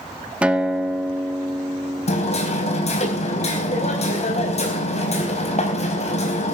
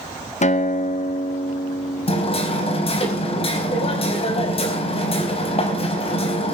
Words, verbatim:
(no speech)